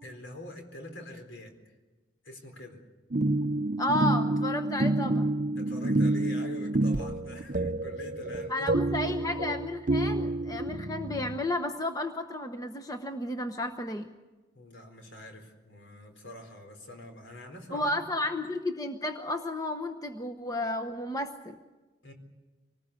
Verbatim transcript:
اللي هو التلاتة الأغبياء، اسمه كده. اه اتفرجت عليه طبعا. اتفرجت عليه، عجبك طبعا ده كلية العلم. انا بص اي حاجه امير خان امير خان بيعملها، بس هو بقاله فتره ما بينزلش افلام جديده، مش عارفه ليه. لا مش عارف آه، بصراحة، بس أنا أنا عن نفسي هو بحب. اصلا عنده شركه انتاج، اصلا هو منتج و- وممثل.